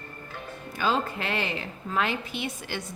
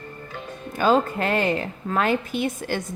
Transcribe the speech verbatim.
Okay, my piece is